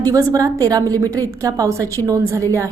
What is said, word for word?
दिवसभरात तेरा मिलीमीटर इतक्या पावसाची नोंद झालेली आहे।